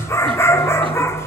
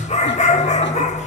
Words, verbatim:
(no speech)